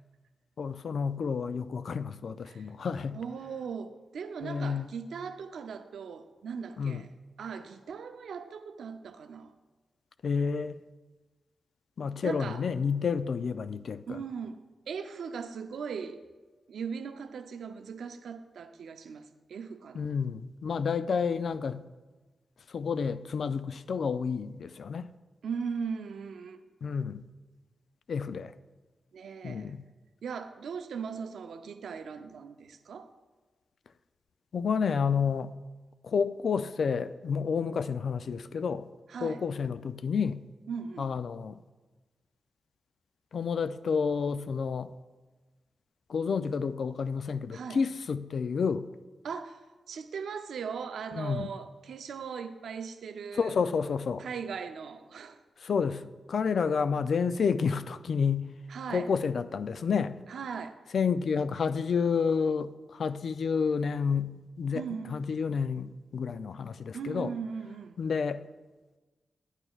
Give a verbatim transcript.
おその苦労はよくわかります、私も。はい。おお、でもなんかえギターとかだと、なんだっー、うん。け、あ、ギターもやったことあったかな。えー、まあ、チェなんロにね、か、似てるといえば似てるうから。ん、F がすごい指の形が難しかった気がします。F かうな。ん。まあ、大体なんか、そこでつまずく人が多いですよね。うん、うんうん。うん。F で。ねうん。え。いや、どうしてマサさんはギター選んだんですか？僕はね、あの、高校生、もう大昔の話ですけど、はい。高校生の時に、うんうあん。の、友達と、その、ご存知かどうか分かりませんけど、はい。キッスっていう、あ、知ってますよ。あうん、の、化粧いっぱいしてそうそうそうるそうそ海外の。う、そうです。彼らがまあ全盛期の時に高校はい。生だったんですね。はい。せんきゅうひゃくはちじゅう、はちじゅうねんうんう前、ん。はちじゅうねんぐらいの話でうんうんうすけど、んうん。で、